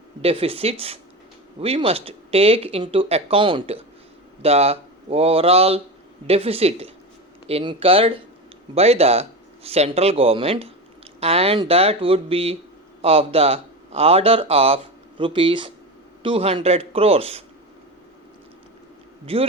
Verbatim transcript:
deficits, we must take into account the overall deficit incurred by the central government, and that would be of the order of rupees two hundred crores. During